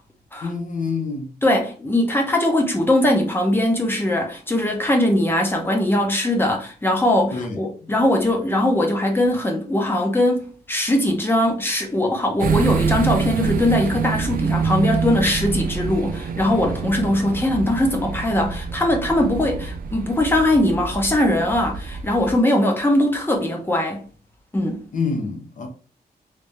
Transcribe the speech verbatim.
嗯，对你，他他就会主动在你旁边，就是就是看着你啊，想管你要吃的。然后嗯，我，然后我就，然后我就还跟很，我好像跟十几张十，我好我我有一张照片，就是蹲在一棵大树底下，旁边蹲了十几只鹿。然后我的同事都说：“天呐，你当时怎么拍的？他们他们不会嗯不会伤害你吗？好吓人啊！”然后我说：“没有没有，他们都特别乖。”嗯。嗯，啊。